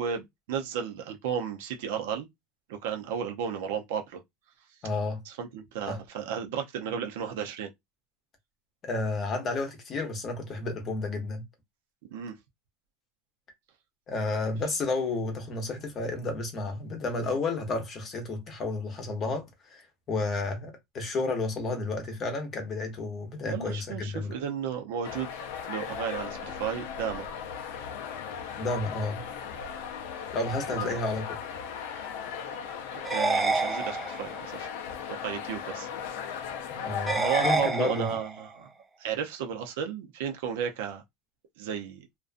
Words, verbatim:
ونزّل ألبوم سيتي آر إل اللي كان أول ألبوم لمروان بابلو. اه فهمت أنت آه. فأدركت إنه قبل ألفين وواحد وعشرين. آه، عدى عليه وقت كتير بس انا كنت بحب الالبوم ده جدا. إمم. آه، بس لو تاخد نصيحتي فابدأ باسمع بداما الأول، هتعرف شخصيته والتحول اللي حصل لها والشهرة اللي وصل لها دلوقتي. فعلا كانت بدايته بداية والله كويسة شوف شوف جدا. إذا إنه موجود له أغاني على سبوتيفاي داما. داما اه لو لاحظت هتلاقيها على طول. آه، مش موجود على سبوتيفاي للأسف، أتوقع يوتيوب بس. آه، مروان ممكن بابلو برضه. أنا عرفته بالأصل في عندكم هيك زي